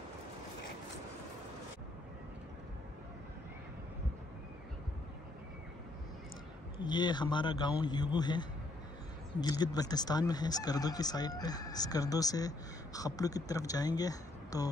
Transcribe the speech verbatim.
ये हमारा गांव युगू है, गिलगित बल्तिस्तान में है, स्कर्दो की साइड पे। स्कर्दो से खपलू की तरफ जाएंगे तो